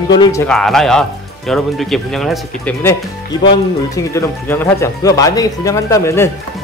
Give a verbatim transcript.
이거를 제가 알아야 여러분들께 분양을 할 수 있기 때문에 이번 울퉁이들은 분양을 하지 않고요. 만약에 분양한다면은